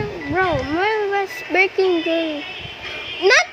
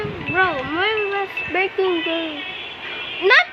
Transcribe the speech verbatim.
Bro, mine was breaking good. Not